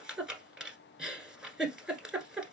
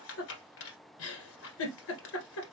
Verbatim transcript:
(no speech)